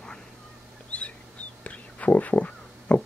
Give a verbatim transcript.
One, six, three, four, four. Nope.